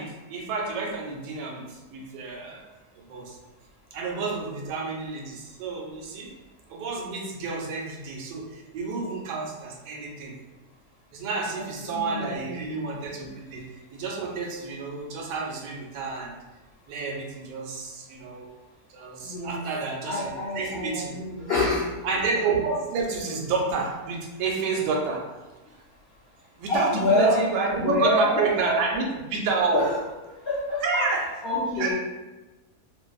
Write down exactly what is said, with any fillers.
In fact, you went on the dinner with with uh, your boss, and the boss was determining ladies. So you see, the boss meets girls every day, so he won't even count it as anything. It's not as if it's someone that he really wanted to be there. He just wanted to, you know, just have his way with her and let everything just, you know, just after that, just a brief meeting. And then slept with his daughter, with Efe's daughter, without even letting him, I got her pregnant. I need to beat her up. Okay.